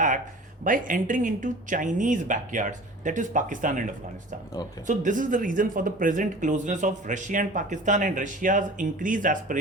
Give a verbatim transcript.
back by entering into Chinese backyards, that is Pakistan and Afghanistan. Okay. So this is the reason for the present closeness of Russia and Pakistan and Russia's increased aspirations